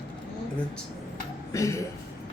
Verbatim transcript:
Evet.